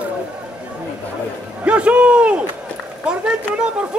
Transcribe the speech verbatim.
¡Josu! ¡Por dentro, no por fuera!